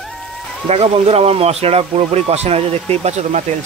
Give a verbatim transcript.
দেখো বন্ধুরা আমার মশলাটা পুরোপুরি কষানো হয়েছে, দেখতেই পাচ্ছ তোমরা, তেল